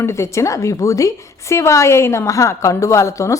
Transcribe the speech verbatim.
నుండి తెచ్చిన విభూది, శివాయ నమః కండువాలతోనూ